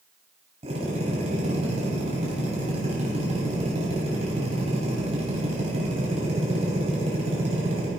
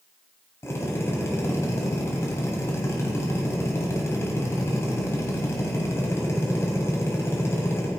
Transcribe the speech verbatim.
(no speech)